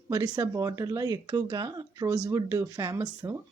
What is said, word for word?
ఒరిస్సా బార్డర్లో ఎక్కువగా rosewood famous.